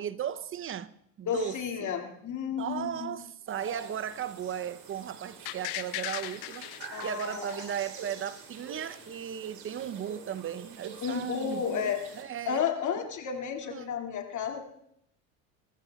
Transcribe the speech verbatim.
E docinha. Docinha. Doce. Hum. Nossa, e agora acabou. É, com o rapaz que aquelas era a última. Ah. E agora tá vindo a época é da pinha e tem um umbu também. Umbu, é. é. An- antigamente, aqui na minha casa,